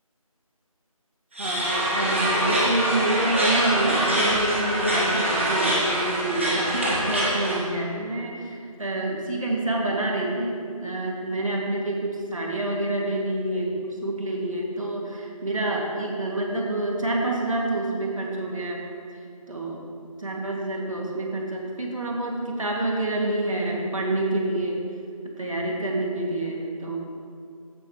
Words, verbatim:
अ, उसी का हिसाब बना रही थी। अ, मैंने अपने लिए कुछ साड़ियाँ वग़ैरह ले ली है, कुछ सूट ले लिए, तो मेरा एक मतलब चार पाँच हज़ार तो उसमें खर्च हो गया। तो चार पाँच हज़ार का उसमें खर्चा, फिर थोड़ा बहुत किताबें वग़ैरह ली है पढ़ने के लिए, तैयारी करने के लिए, तो